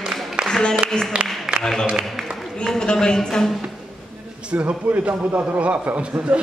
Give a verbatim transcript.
Зелене місто. Йому подобається. В Сингапурі там вода дорога, певно.